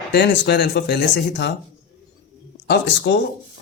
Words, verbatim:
ten square alpha पहले से ही था, अब इसको